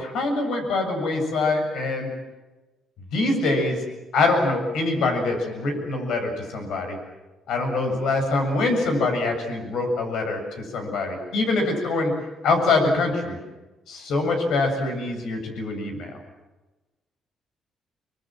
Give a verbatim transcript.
kind of went by the wayside, and these days, I don't know anybody that's written a letter to somebody. I don't know the last time when somebody actually wrote a letter to somebody, even if it's going outside the country. So much faster and easier to do an email.